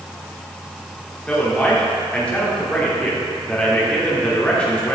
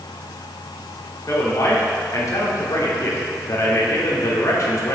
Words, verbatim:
Fill in white, and tell it to bring it here, that I may give him the directions where